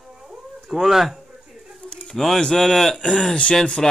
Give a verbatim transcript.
Skål! Nu har vi så är det känd för